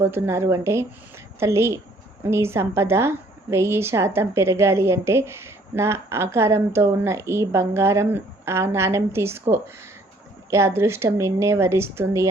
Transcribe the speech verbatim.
పోతున్నారు అంటే, తల్లి నీ సంపద వెయ్యి శాతం పెరగాలి అంటే నా ఆకారంతో ఉన్న ఈ బంగారం ఆ నాణెం తీసుకో, ఈ అదృష్టం నిన్నే వరిస్తుంది